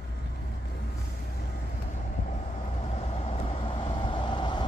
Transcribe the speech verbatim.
(no speech)